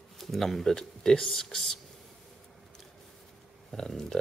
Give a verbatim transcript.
numbered discs, and